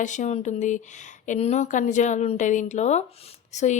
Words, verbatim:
Calcium ఉంటుంది, ఎన్నో ఖనిజాలు ఉంటాయి దీంట్లో. సో ఈ